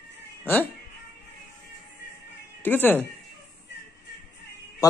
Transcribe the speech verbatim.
হ্যাঁ, ঠিক আছে?